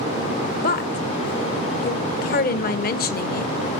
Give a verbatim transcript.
But, pardon my mentioning it,